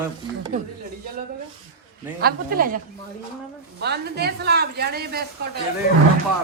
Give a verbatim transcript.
ਨਹੀਂ ਆ ਪੁੱਤ ਲੈ ਜਾ ਬੰਨ ਦੇ ਸਲਾਬ ਜਾਣੇ ਬਿਸਕੁਟ ਇਹਦੇ